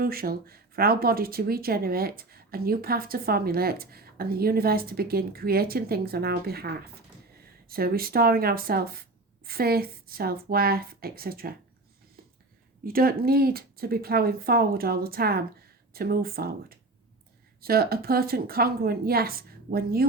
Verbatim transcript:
crucial for our body to regenerate, a new path to formulate, and the universe to begin creating things on our behalf. So restoring our self-faith, self-worth, et cetera. You don't need to be ploughing forward all the time to move forward. So a potent congruent yes, when you